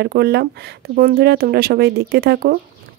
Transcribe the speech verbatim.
করলাম। তো বন্ধুরা তোমরা সবাই দেখতে থাকো।